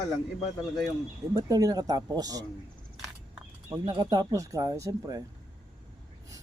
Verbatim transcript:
lang, iba talaga yung... Iba talaga nakatapos. Oh. Pag nakatapos ka, siyempre,